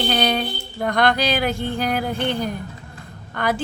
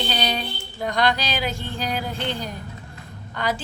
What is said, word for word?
हैं, रहा है, रही हैं, रहे हैं आदि